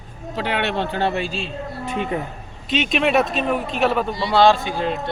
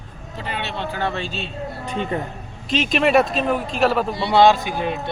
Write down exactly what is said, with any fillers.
ਪਟਿਆਲੇ ਪਹੁੰਚਣਾ ਬਾਈ ਜੀ। ਠੀਕ ਹੈ। ਕੀ ਕਿਵੇਂ ਡੈਥ ਕਿਵੇਂ ਹੋ ਗਈ, ਕੀ ਗੱਲਬਾਤ ਹੋ ਗਈ? ਬਿਮਾਰ ਸੀ